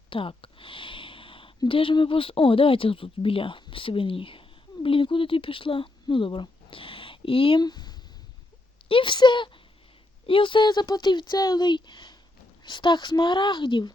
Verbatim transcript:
Так. Де ж ми пос... О, давайте тут, біля свині. Блін, куди ти пішла? Ну, добре. І... І все. І все, я заплатив цілий стак смарагдів.